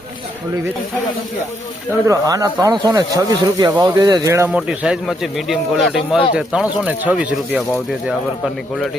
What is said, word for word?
મિત્રો આના ત્રણસો ને છવ્વીસ રૂપિયા ભાવ દે છે. ઝીણા મોટી સાઈઝમાં છે, મીડિયમ ક્વોલિટી માલ છે. ત્રણસો ને છવ્વીસ રૂપિયા ભાવ દે છે. આ પ્રકારની ક્વોલિટી